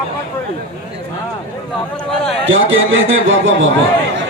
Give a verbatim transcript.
क्या कहने हैं बाबा बाबा।